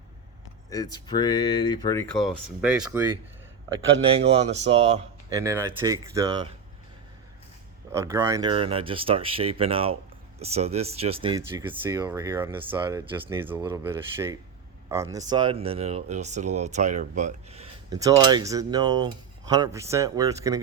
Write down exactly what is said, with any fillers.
it's pretty, pretty close. And basically, I cut an angle on the saw, and then I take the a grinder and I just start shaping out. So this just needs, you can see over here on this side, it just needs a little bit of shape on this side, and then it'll, it'll sit a little tighter. But until I know one hundred percent where it's going to go,